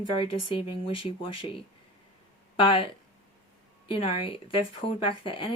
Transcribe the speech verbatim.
very deceiving, wishy-washy. But, you know, they've pulled back their energy